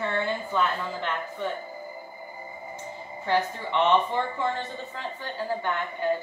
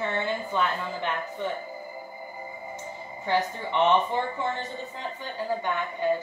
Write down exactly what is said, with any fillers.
Turn and flatten on the back foot. Press through all four corners of the front foot and the back edge